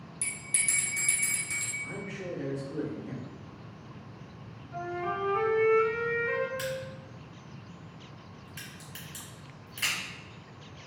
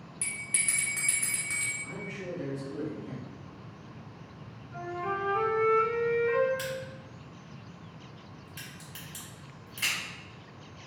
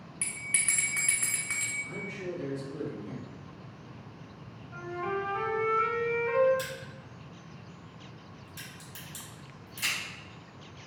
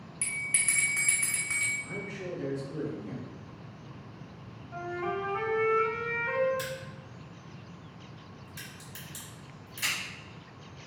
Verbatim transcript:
I'm sure there's good in it.